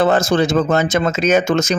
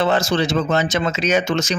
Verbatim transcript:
सवार सूरज भगवान चमक रही है। तुलसी